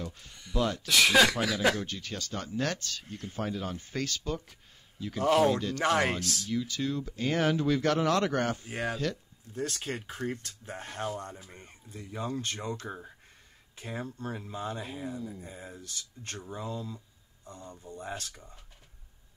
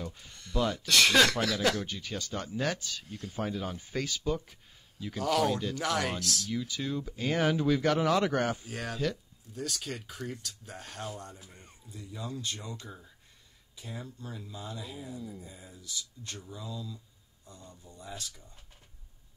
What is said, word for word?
But you can find that on go G T S dot net. You can find it on Facebook. You can oh, find it nice. on YouTube. And we've got an autograph yeah, hit. This kid creeped the hell out of me. The young Joker, Cameron Monaghan, Ooh. as Jerome uh, Velasca.